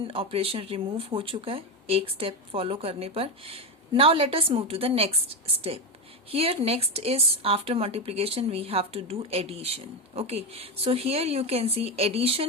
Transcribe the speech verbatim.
Operation remove हो चुका है एक स्टेप फॉलो करने पर. Now let us move to the next step. Here next is after multiplication we have to do addition. Okay, so here you can see addition